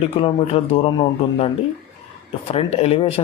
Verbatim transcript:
రెండు కిలోమీటర్ల దూరంలో ఉంటుందండి. Front elevation